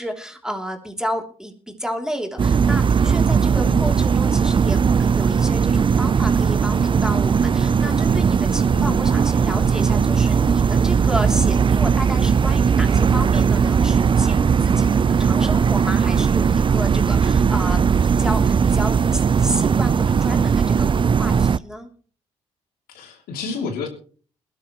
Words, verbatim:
是，呃，比较比比较累的。那的确在这个过程中，其实也可能有一些这种方法可以帮助到我们。那针对你的情况，我想先了解一下，就是你的这个写作大概是关于哪些方面的呢？是记录自己的日常生活吗？还是有一个这个，呃，比较比较习惯或者专门的这个话题呢？其实我觉得